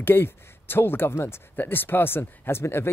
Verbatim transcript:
gave, told the government that this person has been evading